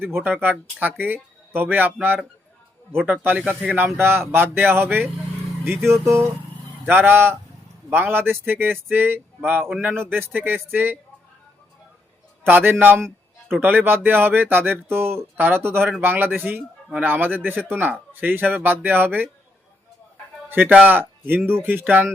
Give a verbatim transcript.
যদি voter card থাকে তবে আপনার ভোটার তালিকা থেকে নামটা বাদ দেওয়া হবে। দ্বিতীয়ত, যারা বাংলাদেশ থেকে এসছে বা অন্যান্য দেশ থেকে এসছে তাদের নাম টোটালি বাদ দেওয়া হবে। তাদের তো তারা তো ধরেন বাংলাদেশি, মানে আমাদের দেশের তো না, সেই হিসাবে বাদ দেওয়া হবে। সেটা হিন্দু, খ্রিস্টান